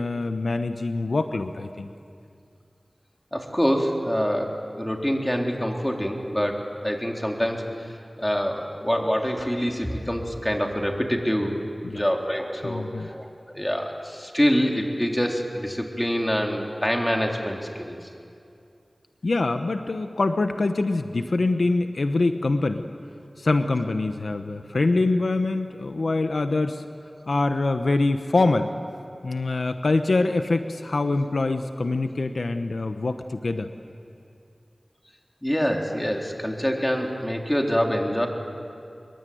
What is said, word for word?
uh, managing workload, I think. Of course, uh, routine can be comforting, but I think sometimes uh, what what I feel is it becomes kind of a repetitive Yeah. job, right? So Mhm. yeah, still it teaches discipline and time management skills. Yeah, but uh, corporate culture is different in every company. Some companies have a friendly environment, uh, while others are uh, very formal. Mm, uh, culture affects how employees communicate and uh, work together. Yes, yes, culture can make your job enjoy